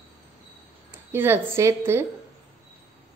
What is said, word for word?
இதை சேர்த்து